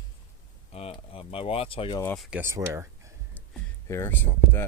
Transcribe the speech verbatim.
uh, uh, my watts I got off guess where here, so I'll put that